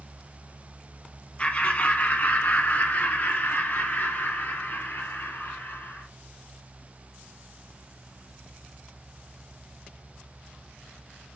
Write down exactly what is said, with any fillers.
(no speech)